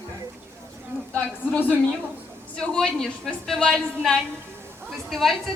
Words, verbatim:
Ну так, зрозуміло. Сьогодні ж фестиваль знань. Фестиваль – це